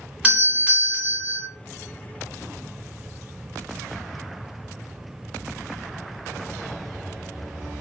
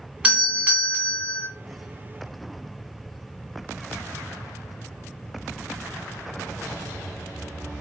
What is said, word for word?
(no speech)